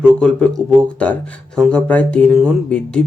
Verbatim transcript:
প্রকল্পে উপভোক্তার সংখ্যা প্রায় তিন গুণ বৃদ্ধি